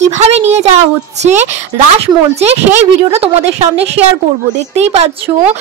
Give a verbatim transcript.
কিভাবে নিয়ে যাওয়া হচ্ছে রাসমঞ্চে সেই ভিডিওটা তোমাদের সামনে শেয়ার করব। দেখতেই পাচ্ছ